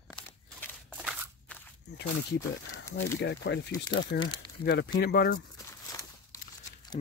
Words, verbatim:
I'm trying to keep it. All right, we got quite a few stuff here. We got a peanut butter.